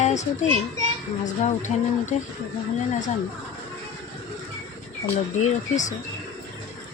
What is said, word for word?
আছোঁ দেই মাছ বা উঠে নে নুঠে তেতিয়াহ'লে নাজানো অলপ দেৰি ৰখিছোঁ।